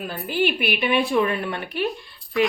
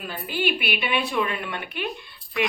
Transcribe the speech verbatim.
ఉందండి. ఈ పీటనే చూడండి, మనకి